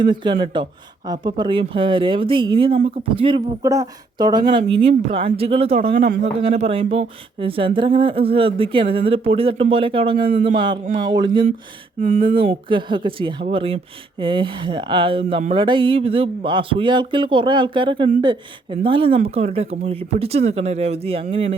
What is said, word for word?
നിൽക്കുകയാണ് കേട്ടോ. അപ്പോൾ പറയും രേവതി ഇനി നമുക്ക് പുതിയൊരു പൂക്കട തുടങ്ങണം, ഇനിയും ബ്രാഞ്ചുകൾ തുടങ്ങണം എന്നൊക്കെ അങ്ങനെ പറയുമ്പോൾ ചന്ദ്രൻ അങ്ങനെ ശ്രദ്ധിക്കുകയാണ്. ചന്ദ്രൻ പൊടി തട്ടും പോലെയൊക്കെ അവിടെ അങ്ങനെ നിന്ന് മാ ഒളിഞ്ഞ് നിന്ന് നോക്കുക ഒക്കെ ചെയ്യുക. അപ്പോൾ പറയും നമ്മളുടെ ഈ ഇത് അസൂയ ആൾക്കിൽ കുറേ ആൾക്കാരൊക്കെ ഉണ്ട്, എന്നാലും നമുക്ക് അവരുടെയൊക്കെ മുന്നിൽ പിടിച്ചു നിൽക്കണേ രേവതി, അങ്ങനെയാണ്